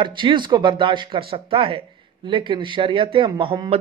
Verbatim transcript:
हर चीज को बर्दाश्त कर सकता है, लेकिन शरीयत मोहम्मद